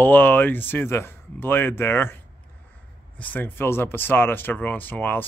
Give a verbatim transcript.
Below, you can see the blade there. This thing fills up with sawdust every once in a while.